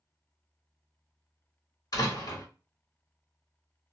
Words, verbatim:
(no speech)